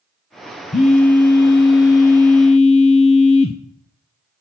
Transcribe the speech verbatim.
(no speech)